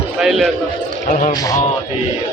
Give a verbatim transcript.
బయలుదేరుతాం. హర హర Mahadev.